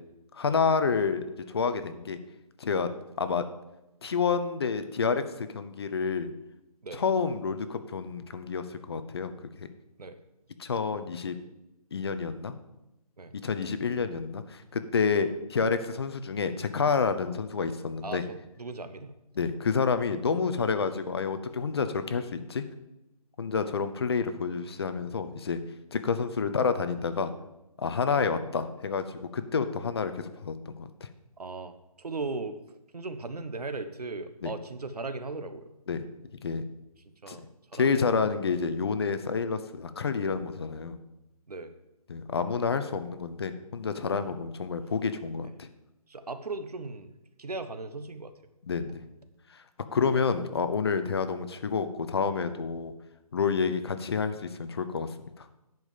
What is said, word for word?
하나를 이제 좋아하게 된 게 제가 아마 티 원 대 디알엑스 경기를 네. 처음 롤드컵 본 경기였을 것 같아요. 그게 네. 이천이십이 년이었나? 네. 이천이십일 년이었나? 그때 디알엑스 선수 중에 제카라는 선수가 아, 있었는데 저 누군지 압니다. 네, 그 사람이 너무 잘해가지고 아예 어떻게 혼자 저렇게 할 수 있지? 혼자 저런 플레이를 보여주시 하면서 이제 제카 선수를 따라다니다가 아 하나에 왔다 해가지고 그때부터 하나를 계속 받았던 것 같아요. 아, 저도 종종 봤는데 하이라이트 네, 아 진짜 잘하긴 하더라고요. 네, 이게 진짜 제일 잘하긴 하더라고요. 잘하는 게 이제 요네, 사일러스, 아칼리라는 거잖아요. 네. 네, 아무나 할 수 없는 건데 혼자 잘하는 거 보면 정말 보기 좋은 것 같아요. 진짜 앞으로도 좀 기대가 가는 선수인 것 같아요. 네, 네. 아 그러면 아, 오늘 대화 너무 즐거웠고 다음에도 롤 얘기 같이 할 수 있으면 좋을 것 같습니다.